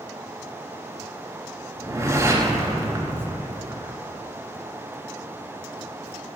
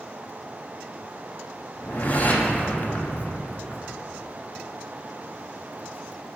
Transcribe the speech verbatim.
(no speech)